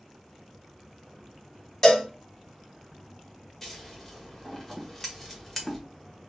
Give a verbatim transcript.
(no speech)